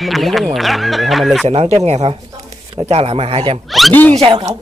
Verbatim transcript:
Mình nghĩ trong ngoài hai mình lì sẽ nắng trăm ngàn thôi, nó cho lại mà hai trăm. Điên sao cậu?